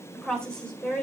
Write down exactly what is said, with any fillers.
The process is very